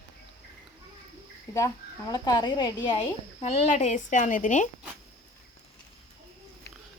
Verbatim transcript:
ഇതാ നമ്മളെ കറി റെഡിയായി. നല്ല ടേസ്റ്റാണ് ഇതിന്.